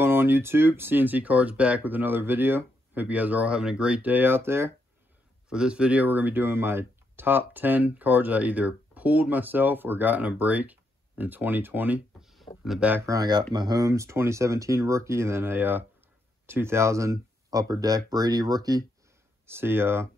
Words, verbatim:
Going on YouTube, C N C Cards back with another video. Hope you guys are all having a great day out there. For this video, we're going to be doing my top ten cards I either pulled myself or got in a break in twenty twenty. In the background, I got Mahomes twenty seventeen rookie and then a uh, two thousand Upper Deck Brady rookie. See, uh,